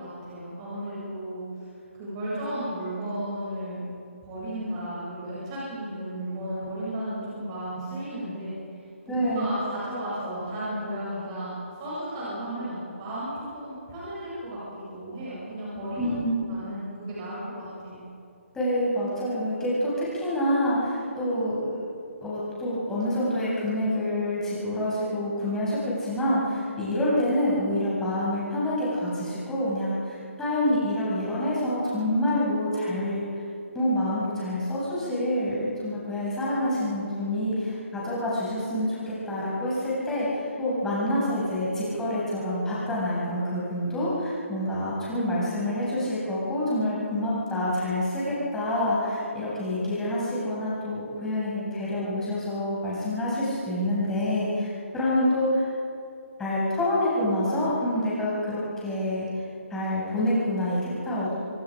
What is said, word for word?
것 같아. 아무래도 그 멀쩡한 물건을 버린다, 그리고 애착이 있는 물건을 버린다는 건 조금 마음이 쓰이는데, 네. 누군가가 가져와서 다른 고양이가 써준다고 하면 마음이 조금 편해질 것 같기도 해요. 그냥 버리는 음. 것보다는 그게 나을 것 같아. 네, 맞아요. 이게 또 특히나 또 어 또 어느 정도의 금액을 지불하시고 구매하셨겠지만 이럴 때는 오히려 마음을 편하게 가지시고 그냥 사연이 이러이러해서 정말로 잘 어 마음으로 잘 써 주실 정말 고양이 사랑하시는 분이 가져가 주셨으면 좋겠다라고 했을 때 또 만나서 이제 직거래처럼 봤잖아요. 그럼 그분도 뭔가 좋은 말씀을 해 주실 거고 정말 "고맙다. 잘 쓰겠다." 이렇게 얘기를 하시거나 또 고양이를 데려오셔서 말씀을 하실 수도 있는데 그러면 또 잘 털어내고 나서 '음 내가 그렇게 잘 보냈구나. 이게 다 어